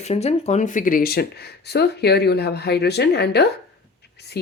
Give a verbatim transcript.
difference in configuration. So here you will have hydrogen and a